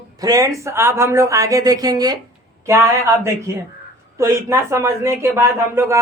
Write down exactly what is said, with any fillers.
Friends अब हम लोग आगे देखेंगे क्या है। अब देखिए, तो इतना समझने के बाद हम लोग